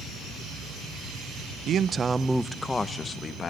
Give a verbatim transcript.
He and Tom moved cautiously back.